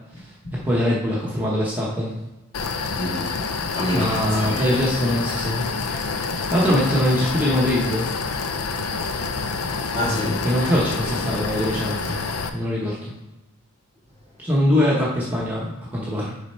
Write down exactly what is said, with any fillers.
e poi la Red Bull ha confermato Verstappen. Mm. Ma il resto non si sa. Tra l'altro mettono in circuito di Madrid. Ah sì? Che non so ci fosse stato nel recente, non lo ricordo. Ci sono due tappe in Spagna a quanto pare.